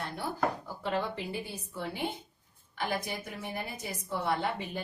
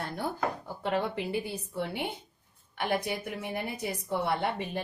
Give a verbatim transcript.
ఒక్క రవ్వ పిండి తీసుకొని అలా చేతుల మీదనే చేసుకోవాలా బిళ్ళ